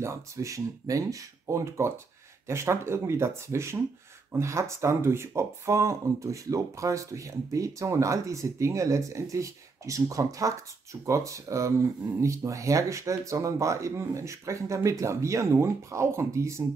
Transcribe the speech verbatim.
ja, zwischen Mensch und Gott. Der stand irgendwie dazwischen und hat dann durch Opfer und durch Lobpreis, durch Anbetung und all diese Dinge letztendlich diesen Kontakt zu Gott ähm, nicht nur hergestellt, sondern war eben entsprechend der Mittler. Wir nun brauchen diesen